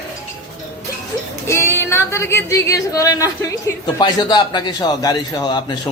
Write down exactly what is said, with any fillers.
এই নাদেরকে জিজ্ঞেস করেন আমি তো পাইছে তো আপনাকে সহ গাড়ি সহ আপনি